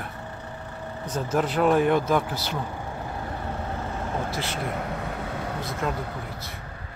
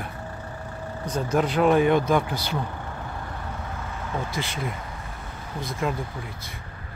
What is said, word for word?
zadržala i odakle smo otišli u zgradu policije.